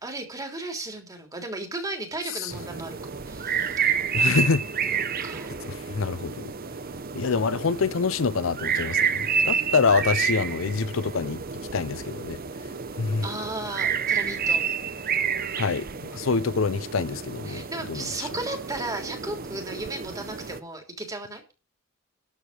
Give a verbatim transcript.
あれいくらぐらいするんだろうか。でも行く前に体力の問題もあるかも。なるほど。いやでもあれ本当に楽しいのかなと思っちゃいますよね。だったら私あのエジプトとかに行きたいんですけどね。ああ、ピラミッド。はい、そういうところに行きたいんですけどね。でもそこだったらひゃくおくの夢持たなくても行けちゃわない？